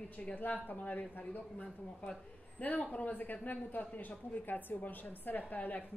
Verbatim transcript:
Láttam a levéltári dokumentumokat, de nem akarom ezeket megmutatni, és a publikációban sem szerepelnek.